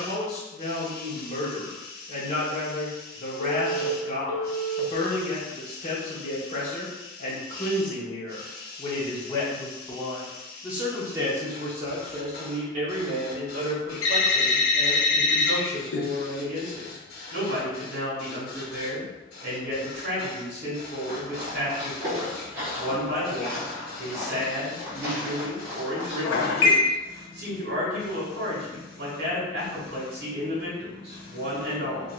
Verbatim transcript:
promotes now means murder, and not rather the wrath of God, burning at the steps of the oppressor and cleansing the earth when it is wet with blood. The circumstances were such as to leave every man in utter perplexity as to presumption for any answer. Nobody could now be unprepared, and yet the tragedies henceforward which passed before us, one by one, in sad, leisurely, or in thrilling groups, seemed to argue a party like that of apoplexy in the victims, one and all.